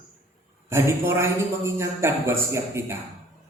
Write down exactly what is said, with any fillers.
Hadipora ini mengingatkan buat setiap kita.